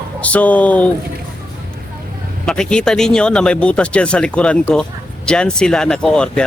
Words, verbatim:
So makikita ninyo na may butas dyan sa likuran ko. Dyan sila nako-order.